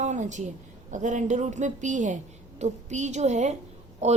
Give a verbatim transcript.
होना चाहिए। अगर अंडर रूट में p है तो p जो है